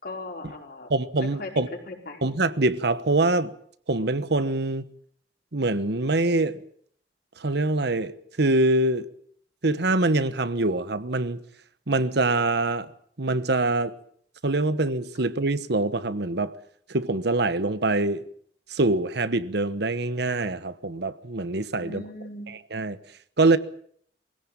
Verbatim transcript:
ก็ เอ่อ ผม ผไม ม่ค่อยเผป็น ม ไม่ค่อยไป ผมหักดิบครับ เพราะว่าผมเป็นคน เหมือนไม่ เขาเรียกว่าอะไร คือ คือถ้ามันยังทำอยู่อะครับ มัน มันจะ มันจะ เขาเรียกว่าเป็น slippery slope อะครับ เหมือนแบบ คือผมจะไหลลงไปสู่ habit เดิมได้ง่าย ๆ อะครับผม แบบเหมือนนิสัยอืเดิม ม ง่าย ๆ ก็เลย